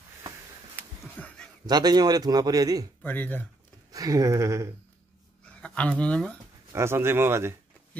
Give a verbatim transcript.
जाँदै यहाँ मैले थुना पऱ्यो यदि परि त आउनु सन्जय म सन्जय म बाजे